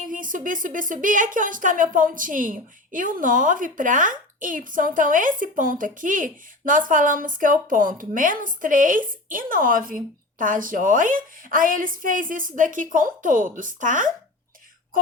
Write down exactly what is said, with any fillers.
Vim subir, subir, subir. Aqui onde está meu pontinho? E o nove para Y. Então, esse ponto aqui, nós falamos que é o ponto menos três e nove, tá joia? Aí, eles fez isso daqui com todos, tá?